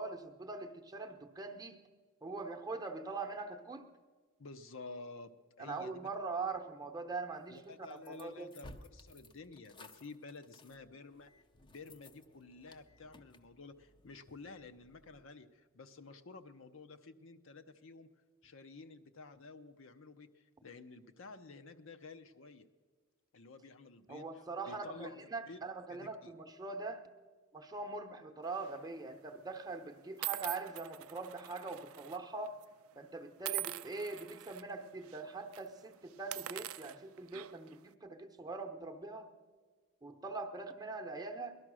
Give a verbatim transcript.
خالص، البيضه اللي بتتشرب الدكان دي هو بياخدها بيطلع منها كتكوت. بالظبط، انا هي اول دي بقى. مره اعرف الموضوع ده، انا ما عنديش لا فكره عن لا لا لا الموضوع لا، ده. ده مكسر الدنيا. ده في بلد اسمها بيرما، بيرما دي كلها بتعمل الموضوع ده. مش كلها لان المكنه غاليه، بس مشهوره بالموضوع ده. في اتنين تلاته فيهم شاريين البتاع ده وبيعملوا بيه، لان البتاع اللي هناك ده غالي شويه، اللي هو بيعمل البيض. هو الصراحه انا بيطلع بكلمك البيض انا ب بكلمك في جنيه. المشروع ده، مشروع مربح بطريقه غبيه. انت بتدخل بتجيب حاجه، عارف زي ما بتربي حاجه وبتطلعها، فانت بالتالي بت ايه بتكسب منها كتير. ده حتى الست بتاعت البيت، يعني ست البيت لما بتجيب كتاكيت صغيره وبتربيها وتطلع فراخ منها لعيالها،